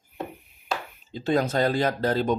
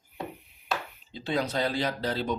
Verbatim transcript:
Itu yang saya lihat dari beberapa